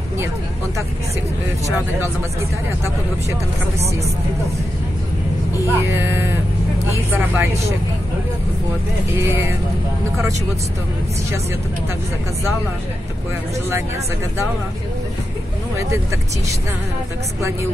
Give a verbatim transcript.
Нет, он так вчера он играл на бас-гитаре, а так он вообще контрабасист. И, и барабанщик. Вот. И, ну, короче, вот что сейчас я так, так заказала, такое желание загадала. Ну, это тактично так склонил